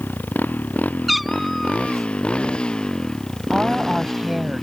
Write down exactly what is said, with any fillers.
R R cared.